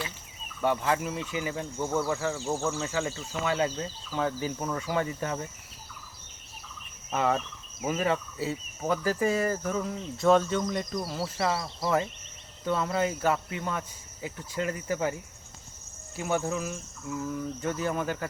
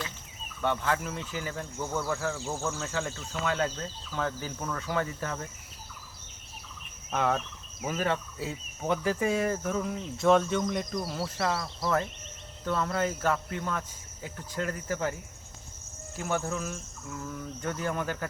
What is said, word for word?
বা ভার্মি মিশিয়ে নেবেন। গোবর বসার গোবর মেশালে একটু সময় লাগবে, সময় দিন পনেরো সময় দিতে হবে। আর বন্ধুরা এই পদ্মাতে ধরুন জল জমলে একটু মশা হয়, তো আমরা এই গাপ্পি মাছ একটু ছেড়ে দিতে পারি, কিংবা ধরুন যদি আমাদের কাছে